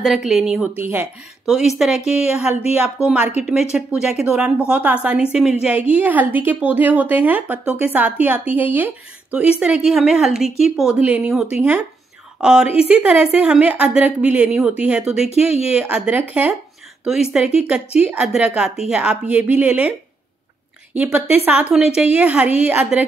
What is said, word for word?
अदरक लेनी होती है। तो इस तरह की हल्दी आपको मार्केट में छठ पूजा के दौरान बहुत आसानी से मिल जाएगी। ये हल्दी के पौधे होते हैं, पत्तों के साथ ही आती है ये। तो इस तरह की हमें हल्दी की पौध लेनी होती हैं और इसी तरह से हमें अदरक भी लेनी होती है। तो देखिए ये अदरक है, तो इस तरह की कच्ची अदरक आती है, आप ये भी ले लें। ये पत्ते साथ होने चाहिए, हरी अदरक